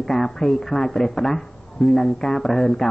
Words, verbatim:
การเพย์คลายประเด็นประดับนังการประเฮินกา